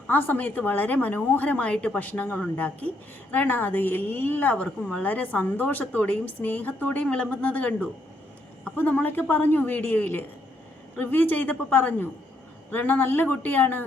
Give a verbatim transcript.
ആ സമയത്ത് വളരെ മനോഹരമായിട്ട് ഭക്ഷണങ്ങൾ ഉണ്ടാക്കി റണ അത് എല്ലാവർക്കും വളരെ സന്തോഷത്തോടെയും സ്നേഹത്തോടെയും വിളമ്പുന്നത് കണ്ടു. അപ്പോൾ നമ്മളൊക്കെ പറഞ്ഞു, വീഡിയോയിൽ റിവ്യൂ ചെയ്തപ്പോൾ പറഞ്ഞു, റണ നല്ല കുട്ടിയാണ്,